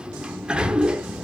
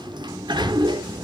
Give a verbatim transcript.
(no speech)